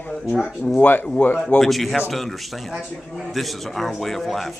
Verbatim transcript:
what what what but would you have to understand, this is our way of life.